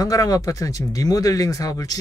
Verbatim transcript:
한가람 아파트는 지금 리모델링 사업을